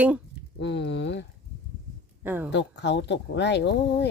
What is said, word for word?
อืมตกเขาตกไร่โอ้ย